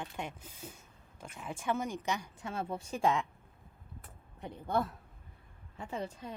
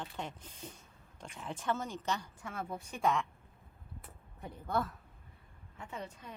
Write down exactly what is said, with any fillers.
같아요. 또 잘 참으니까 참아봅시다. 그리고 바닥을 차야